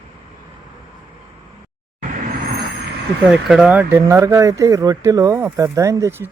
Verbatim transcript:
ఇక ఇక్కడ డిన్నర్గా అయితే ఈ రొట్టెలు పెద్ద ఆయన తెచ్చి